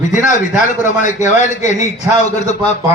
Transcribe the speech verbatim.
વિધિના વિધાન પ્રમાણે કહેવાય ને કે એની ઈચ્છા વગર તો